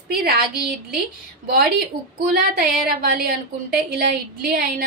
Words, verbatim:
రాగి ఇడ్లీ. బాడీ ఉక్కులా తయారవ్వాలి అనుకుంటే ఇలా ఇడ్లీ అయినా